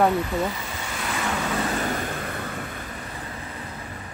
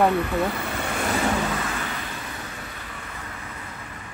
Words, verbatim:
Ніколи.